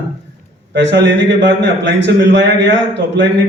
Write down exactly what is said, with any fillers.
पैसा लेने के बाद में अपलाइन से मिलवाया गया तो अपलाइन ने